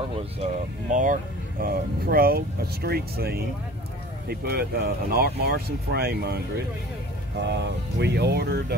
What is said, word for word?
was uh, Mark uh, Crow, a street scene. He put uh, an Art Marson frame under it. Uh, we ordered